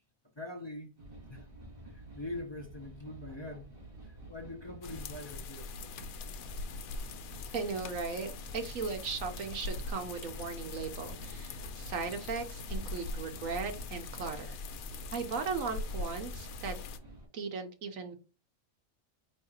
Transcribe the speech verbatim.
Apparently, the universe didn't include my head. Why do companies buy your gifts? I know, right? I feel like shopping should come with a warning label. Side effects include regret and clutter. I bought a lamp once that didn't even